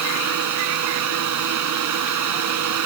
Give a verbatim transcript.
(no speech)